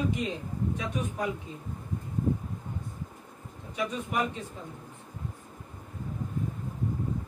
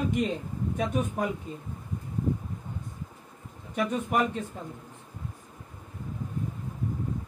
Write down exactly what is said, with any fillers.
की चतुष्फल की चतुष्फल किसका